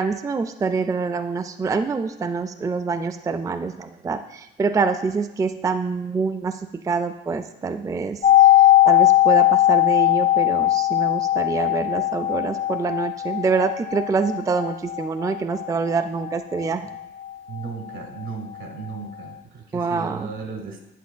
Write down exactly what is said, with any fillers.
A mí sí me gustaría ir a la Laguna Azul. A mí me gustan los, los baños termales, la verdad. Pero claro, si dices que está muy masificado, pues tal vez, tal vez pueda pasar de ello, pero sí me gustaría ver las auroras por la noche. De verdad que creo que lo has disfrutado muchísimo, ¿no? Y que no se te va a olvidar nunca este viaje. Nunca, nunca, nunca. Creo que ha sido Wow. uno de los destinos